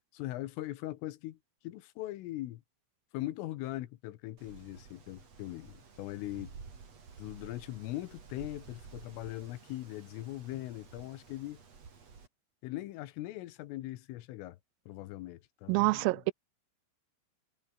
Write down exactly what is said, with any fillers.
surreal. E foi, foi uma coisa que, que não foi... Foi muito orgânico, pelo que eu entendi, assim, pelo que eu li. Então, ele, du- durante muito tempo, ele ficou trabalhando naquilo, ia desenvolvendo. Então, acho que ele... ele nem, acho que nem ele sabia onde isso ia chegar, provavelmente. Então, Nossa,